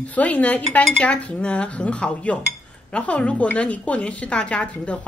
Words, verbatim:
所以呢，一般家庭呢很好用。然后如果呢你过年是大家庭的话，